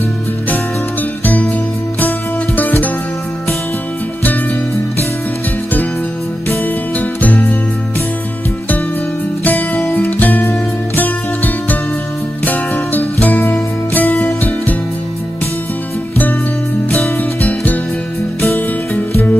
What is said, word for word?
(no speech)